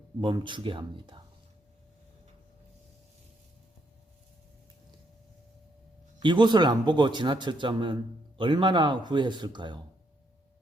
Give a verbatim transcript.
멈추게 합니다. 이곳을 안 보고 지나쳤자면 얼마나 후회했을까요?